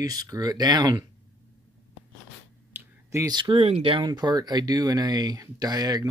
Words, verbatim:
You screw it down. The screwing down part I do in a diagonal